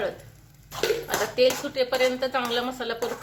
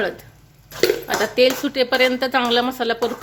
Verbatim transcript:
आता तेल सुटेपर्यंत चांगला मसाला परतून